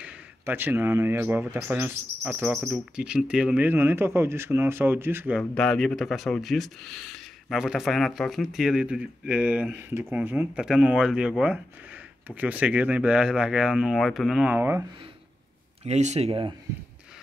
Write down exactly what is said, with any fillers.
patinando. E agora eu vou estar fazendo a troca do kit inteiro mesmo. Eu nem trocar o disco não, só o disco, galera. Daria pra trocar só o disco. Mas eu vou estar fazendo a troca inteira aí do, é, do conjunto. Tá tendo um óleo ali agora. Porque o segredo da embreagem é largar ela no óleo pelo menos uma hora. E é isso aí, galera.